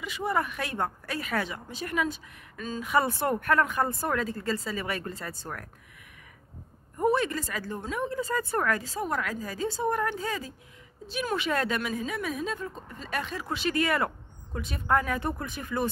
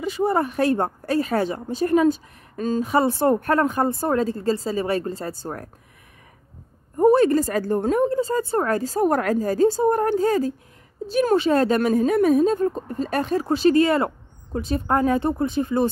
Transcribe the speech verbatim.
الرشوه راه خايبه في اي حاجه، ماشي حنا نخلصوه بحال نخلصوه على ديك الجلسه اللي بغى يجلس عند سعاد. هو يجلس عند لبنى ويجلس عند سعاد، يصور عند هادي ويصور عند هادي، تجي المشاهده من هنا من هنا في, الك... في الاخير كلشي ديالو، كلشي في قناته وكلشي فلوس.